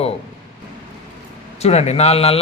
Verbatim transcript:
చూడండి నాలుగు నాలుగు